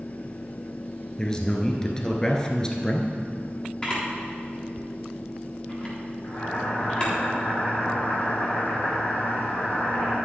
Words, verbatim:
There is no need to telegraph for Mister Brent.